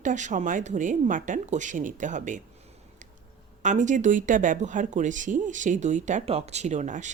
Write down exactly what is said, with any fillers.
একটা সময় ধরে মাটন কষে নিতে হবে। আমি যে দইটা ব্যবহার করেছি সেই দইটা টক ছিল না,